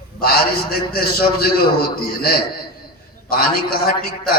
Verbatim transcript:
बारिश देखते सब जगह होती है ना, पानी कहाँ टिकता